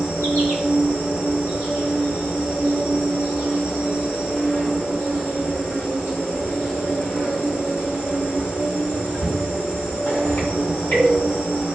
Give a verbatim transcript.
(no speech)